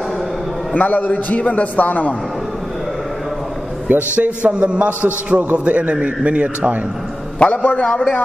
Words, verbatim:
എന്നാൽ അതൊരു ജീവന്റെ സ്ഥാനമാണ്. You are safe from the master stroke of the enemy many a time. പലപ്പോഴും അവിടെ